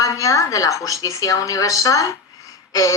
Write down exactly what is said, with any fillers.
de la justicia universal, eh,